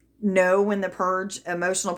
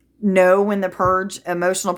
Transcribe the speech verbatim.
know when the purge, emotional